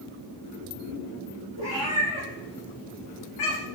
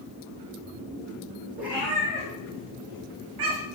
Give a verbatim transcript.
(no speech)